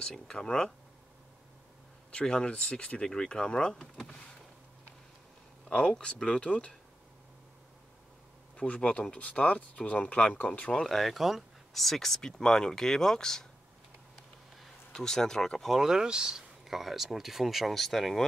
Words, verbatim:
camera, three hundred sixty degree camera, aux, Bluetooth, push button to start, tu on climb control, icon, six speed manual gearbox, two central cup holders, kahes multifunction steering wheel.